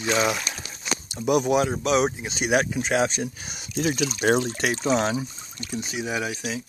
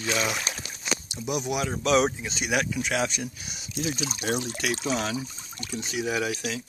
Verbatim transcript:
uh, above water boat. You can see that contraption. These are just barely taped on. You can see that, I think.